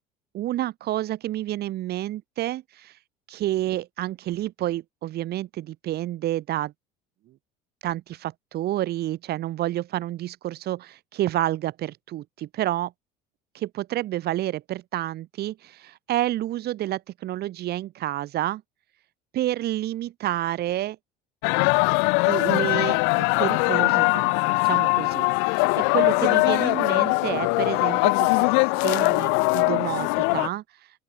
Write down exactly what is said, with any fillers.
Una cosa che mi viene in mente, che anche lì poi ovviamente dipende da, mhmm, tanti fattori, cioè non voglio fare un discorso che valga per tutti, però che potrebbe valere per tanti, è l'uso della tecnologia in casa per limitare i le pericolosità, diciamo così. E quello che mi viene in mente è per esempio il sistema di domotica,